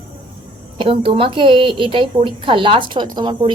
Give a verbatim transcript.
এবং তোমাকে এটাই পরীক্ষা, লাস্ট হয়তো তোমার পরীক্ষা।